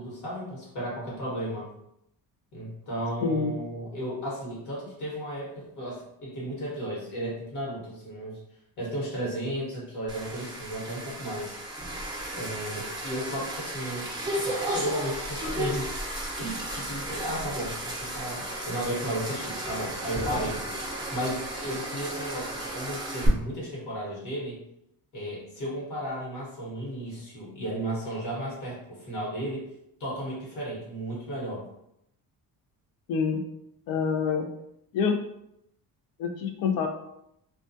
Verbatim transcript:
tudo, sabe? Pra superar qualquer problema. Sim. Então, eu, assim, tanto que teve uma época, tipo, assim, ele tem muitos episódios, ele é tipo Naruto, assim, uns, deve ter uns trezentos episódios, alguma coisa assim, ou até um pouco mais. É, e eu só, tipo assim, eu assisti, ah, tá bom, eu não aguento mais assistir, tá bom, aí eu parei. Mas eu tinha esse negócio, como teve muitas temporadas dele, é, se eu comparar a animação no início e a animação já mais perto pro final dele, totalmente diferente, muito melhor. Sim. Ah, eu, eu tive contato